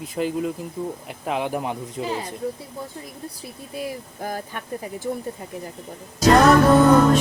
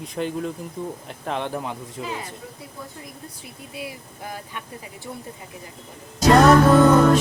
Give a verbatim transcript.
বিষয়গুলো কিন্তু একটা আলাদা মাধুর্য রয়েছে। প্রত্যেক বছর এগুলো স্মৃতিতে থাকতে থাকে, জমতে থাকে যাকে বলে।